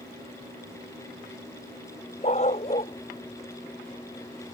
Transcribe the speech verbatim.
(no speech)